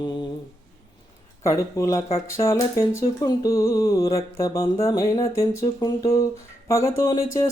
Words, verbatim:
కడుపుల కక్షాల పెంచుకుంటూ రక్తబంధమైన తెంచుకుంటూ పగతోని చేస్తూ